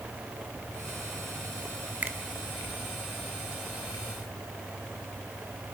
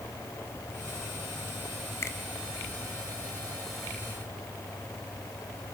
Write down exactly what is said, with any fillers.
(no speech)